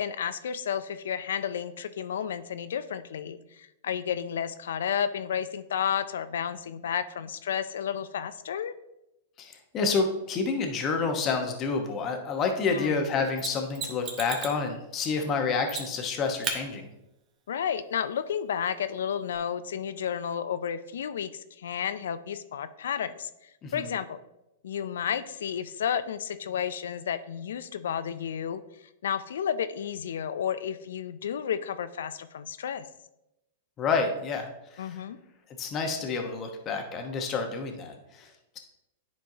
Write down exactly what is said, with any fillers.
And ask yourself if you're handling tricky moments any differently. Are you getting less caught up in racing thoughts or bouncing back from stress a little faster? Yeah, so keeping a journal sounds doable. I, I like the idea of Hmm. having something to look back on and see if my reactions to stress are changing. Right. Now, looking back at little notes in your journal over a few weeks can help you spot patterns. For Hmm. example, you might see if certain situations that used to bother you now feel a bit easier, or if you do recover faster from stress. Right, yeah. Hmm. It's nice to be able to look back. I need to start doing that.